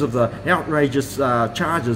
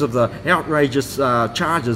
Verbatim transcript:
of the outrageous uh, charges